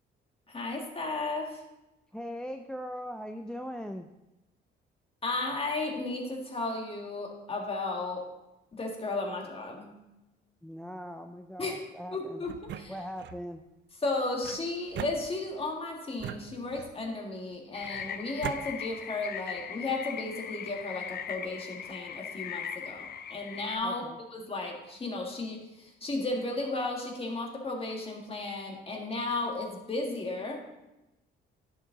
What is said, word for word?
Hi, Steph. Hey girl, how you doing? I need to tell you about this girl at my job. Nah, oh my gosh, what happened? What happened? So she is she's on my team. She works under me, and we had to give her like we had to basically give her like a probation plan a few months ago. And now Okay. it was like, you know, she she did really well. She came off the probation plan, and now it's busier.